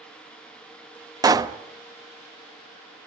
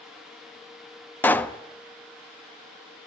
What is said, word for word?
(no speech)